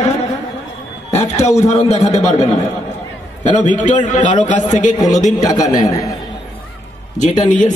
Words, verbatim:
একটা উদাহরণ দেখাতে পারবেন না, কেন ভিক্টর কারো কাছ থেকে কোনোদিন টাকা নেয় না, যেটা নিজের